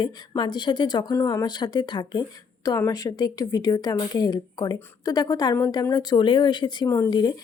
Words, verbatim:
মাঝে সাঝে যখন ও আমার সাথে থাকে তো আমার সাথে একটু ভিডিওতে আমাকে হেল্প করে। তো দেখো তার মধ্যে আমরা চলেও এসেছি মন্দিরে।